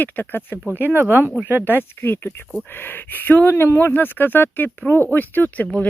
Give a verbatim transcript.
Як така цибулина вам уже дасть квіточку. Що не можна сказати про ось цю цибулину?